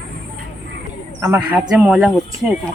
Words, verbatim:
আমার হাত যে ময়লা হচ্ছে